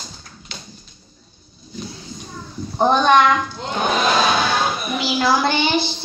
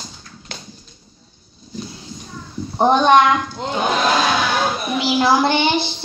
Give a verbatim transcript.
Hola. Hola. Mi nombre es